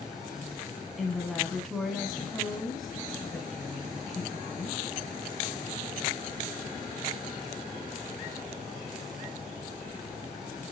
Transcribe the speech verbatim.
In the laboratory, I suppose?